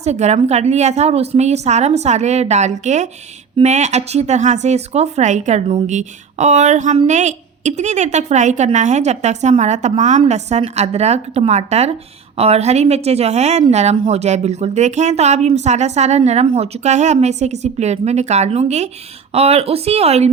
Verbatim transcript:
से गरम कर लिया था और उसमें ये सारा मसाले डाल के मैं अच्छी तरह से इसको फ्राई कर लूँगी। और हमने इतनी देर तक फ्राई करना है जब तक से हमारा तमाम लहसुन, अदरक, टमाटर और हरी मिर्चें जो है नरम हो जाए बिल्कुल। देखें तो अब ये मसाला सारा नरम हो चुका है। अब मैं इसे किसी प्लेट में निकाल लूँगी और उसी ऑयल